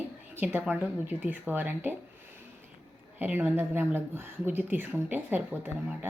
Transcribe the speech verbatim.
చింతపండు గుజ్జు తీసుకోవాలంటే రెండు వందల గ్రాముల గుజ్జు తీసుకుంటే సరిపోతుంది అన్నమాట.